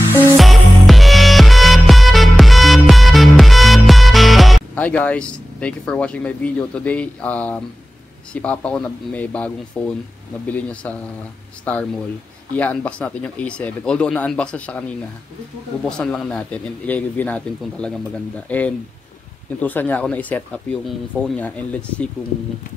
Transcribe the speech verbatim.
Hi guys, thank you for watching my video today. Um, si Papa ko na may bagong phone, nabili niya sa Star Mall. I-unbox natin yung A seven. Although na-unbox na siya kanina, bubuksan lang natin and i-review natin kung talagang maganda. And intusan niya ako na i-set up yung phone niya and let's see kung